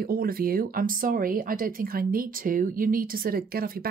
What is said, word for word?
all of you, I'm sorry, I don't think I need to. You need to sort of get off your back